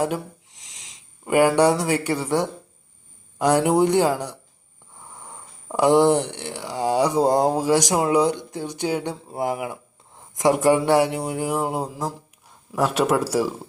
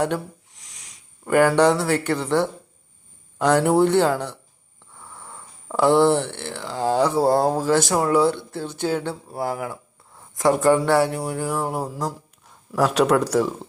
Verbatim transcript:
ആരും വേണ്ടാന്ന് വെക്കരുത്. ആനുകൂല്യമാണ് അത്. അവകാശമുള്ളവർ തീർച്ചയായിട്ടും വാങ്ങണം. സർക്കാരിൻ്റെ ആനുകൂല്യങ്ങളൊന്നും നഷ്ടപ്പെടുത്തരുത്.